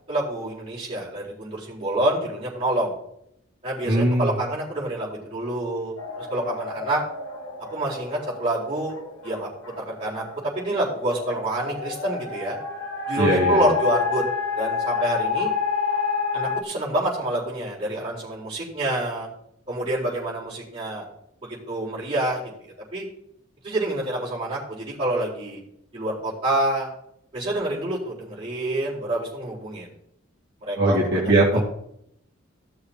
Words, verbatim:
Itu lagu Indonesia dari Guntur Simbolon judulnya Penolong. Nah biasanya tuh kalau Mmm. kangen aku dengerin lagu itu dulu, terus kalau kangen anak-anak, aku masih ingat satu lagu yang aku putarkan ke anakku, tapi ini lagu gospel rohani Kristen gitu ya, Iya judulnya itu iya. Lord You Are Good dan sampai hari ini, anakku tuh seneng banget sama lagunya, dari aransemen musiknya, kemudian bagaimana musiknya begitu meriah gitu ya, tapi itu jadi ngingetin aku sama anakku. Jadi kalau lagi di luar kota, biasanya dengerin dulu tuh, dengerin baru habis itu ngehubungin Oh mereka gitu ya, untuk ngajak biar ketemu.